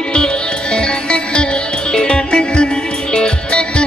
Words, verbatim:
(no speech)